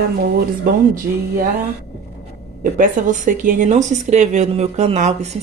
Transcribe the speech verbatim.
Amores, bom dia. Eu peço a você que ainda não se inscreveu no meu canal, que se